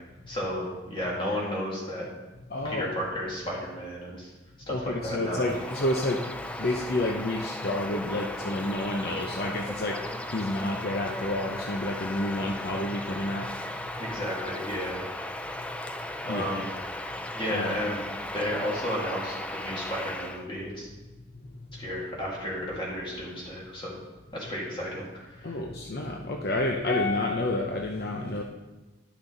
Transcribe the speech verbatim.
So yeah, no one knows that Peter Oh. Parker is Spider-Man and stuff like Okay, that so it's now. like so it's like basically like restarted like to like no one knows. So I guess it's like he's not there after all. There's gonna be like a new one probably coming out. Exactly, yeah. Yeah. Um, yeah, and they also announced a new Spider-Man movie. It's this year after Avengers Doomsday, so that's pretty exciting. Oh snap! Okay, I didn't I did not know that. I did not know.